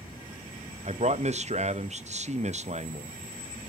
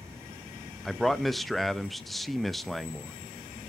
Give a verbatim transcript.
I brought Mister Adams to see Miss Langmore.